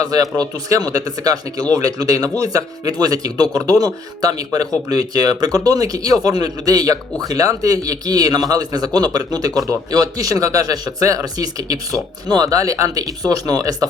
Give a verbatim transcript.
Розказує про ту схему, де ТЦКшники ловлять людей на вулицях, відвозять їх до кордону, там їх перехоплюють прикордонники і оформлюють людей як ухилянти, які намагались незаконно перетнути кордон. І от Тищенко каже, що це російське ІПСО. Ну а далі анти-ІПСОшну естафету